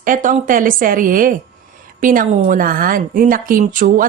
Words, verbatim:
Ito ang teleserye pinangungunahan ni na Kim Chiu at